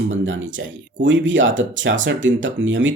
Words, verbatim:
बन जानी चाहिए। कोई भी आदत छियासठ दिन तक नियमित